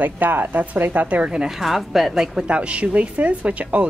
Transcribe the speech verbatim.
like that. That's what I thought they were gonna have, but like without shoelaces, which, oh,